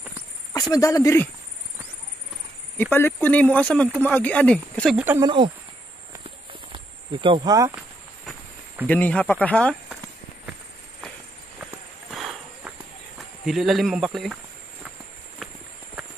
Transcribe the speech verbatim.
Asa man dalan diri? Ipalit ko nimo asa man kumaagian eh. Kasagbutan man oh. Ikaw ha? Ganiha pa ka ha? Dili lalim ang bakli eh.